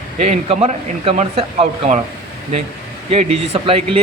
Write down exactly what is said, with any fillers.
ये incomer, incomer से आउटकमर। देख ये डीजी सप्लाई के लिए